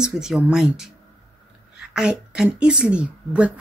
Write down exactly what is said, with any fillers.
with your mind. I can easily work